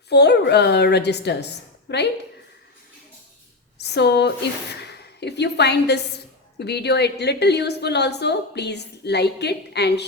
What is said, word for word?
four uh, registers, right? So if if you find this video a little useful also, please like it and